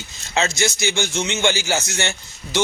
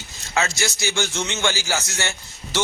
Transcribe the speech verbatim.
adjustable zooming वाली glasses हैं, दो